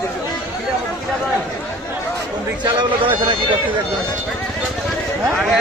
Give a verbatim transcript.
রিক্সাওয়ালা ধরেছে নাকি?